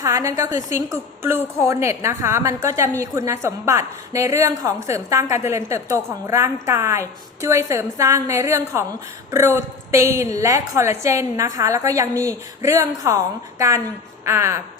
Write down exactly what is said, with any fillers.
นั่นก็คือซิงค์กลูโคเนตนะคะมันก็จะมีคุณสมบัติในเรื่องของเสริมสร้างการเจริญเติบโตของร่างกายช่วยเสริมสร้างในเรื่องของโปรตีนและคอลลาเจนนะคะแล้วก็ยังมีเรื่องของการ